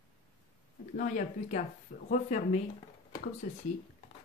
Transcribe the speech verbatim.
Maintenant, il n'y a plus qu'à refermer comme ceci.